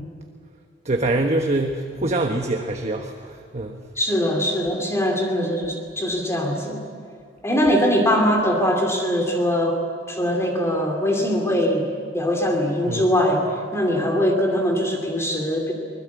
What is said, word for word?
对，反正就是互相理解还是要，嗯。是的，是的，现在真的是就是这样子。哎，那你跟你爸妈的话，就是除了除了那个微信会聊一下语音之嗯。外，那你还会跟他们就是平时